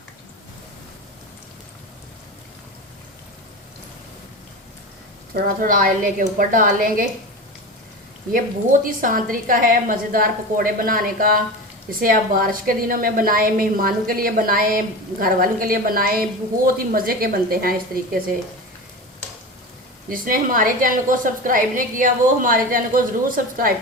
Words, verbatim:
थोड़ा थोड़ा ऑयल लेके ऊपर डाल लेंगे। ये बहुत ही आसान तरीका है मज़ेदार पकोड़े बनाने का। इसे आप बारिश के दिनों में बनाएं, मेहमानों के लिए बनाएं, घर वालों के लिए बनाएं, बहुत ही मज़े के बनते हैं इस तरीके से। जिसने हमारे चैनल को सब्सक्राइब नहीं किया वो हमारे चैनल को ज़रूर सब्सक्राइब